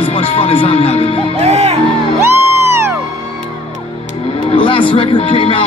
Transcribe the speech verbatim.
as much fun as I'm having. The last record came out